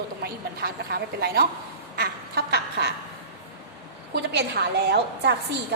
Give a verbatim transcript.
ตรงมาอีกบรรทัดนะคะไม่เป็นไรเนาะอ่ะเท่ากับค่ะครูจะเปลี่ยนฐานแล้วจากสี่